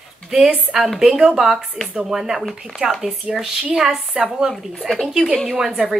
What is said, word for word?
This um, bingo box is the one that we picked out this year. She has several of these. I think you get new ones every